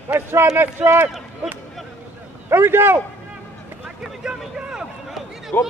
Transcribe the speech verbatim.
Nice try, nice try. There we go. Go.